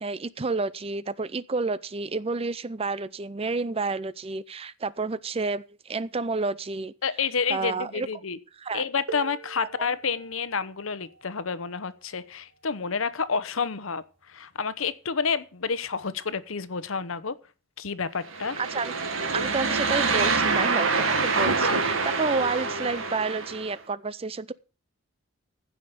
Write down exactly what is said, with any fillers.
Ethology, তারপর ecology, evolution biology, marine biology, তারপর হচ্ছে এন্টোমোলজি। এই যে এই যে দিদি দিদি এইবার তো আমার খাতা আর পেন নিয়ে নামগুলো লিখতে হবে মনে হচ্ছে, তো মনে রাখা অসম্ভব। আমাকে একটু মানে মানে সহজ করে প্লিজ বোঝাও না গো, কি ব্যাপারটা। আচ্ছা, আমি আমি তোমাকে সেটাই বলছি, দেখো তোমাকে বলছি। তারপর ওয়াইল্ড লাইফ বায়োলজি, কনভারসেশন তো